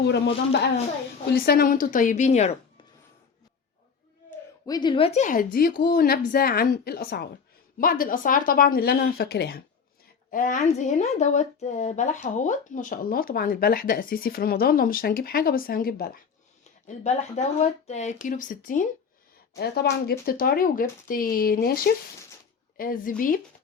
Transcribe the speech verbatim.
ورمضان بقى كل سنه وانتم طيبين يا رب. ودلوقتي هديكوا نبذه عن الاسعار، بعض الاسعار طبعا اللي انا فاكراها. آه عندي هنا دوت آه بلح اهوت ما شاء الله. طبعا البلح ده اساسي في رمضان، لو مش هنجيب حاجه بس هنجيب بلح. البلح دوت آه كيلو بستين. آه طبعا جبت طري وجبت ناشف. آه زبيب